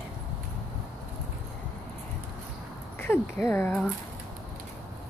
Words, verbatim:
Good girl.